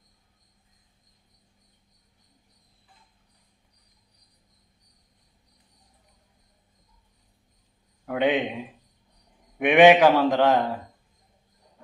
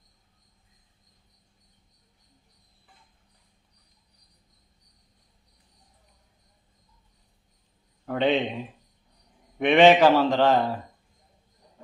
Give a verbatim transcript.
ನೋಡಿ, ವಿವೇಕಾನಂದರ